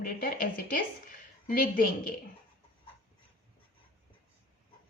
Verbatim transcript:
Debtor as it is लिख देंगे।